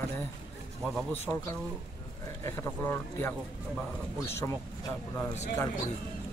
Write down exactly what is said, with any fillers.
মানে মই ভাবোঁ চৰকাৰো এখেতসকলৰ ত্যাগক বা পৰিশ্ৰমক আপোনাৰ স্বীকাৰ কৰি